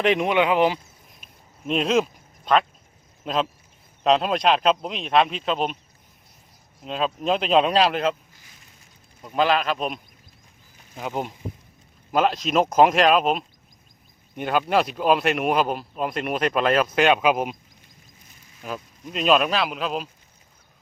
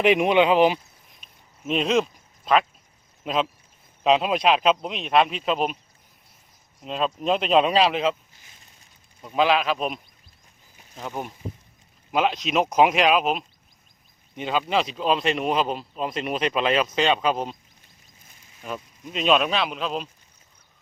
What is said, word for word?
ได้หนูแล้วครับผมนี่คือผักนะครับตามธรรมชาติครับไม่มีสารพิษครับผมนะครับย้อยตัวหยอดงามเลยครับมะละครับผมนะครับผมมะละขี้นกของแท้ครับผมนี่นะครับแนวสิบออมใส่หนูครับผมออมใส่หนูใส่ปลาไหลครับแซ่บครับผมนะครับนี่ตัวหยอดงามหมดครับผม